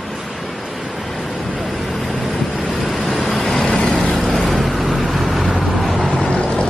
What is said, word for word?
(no speech)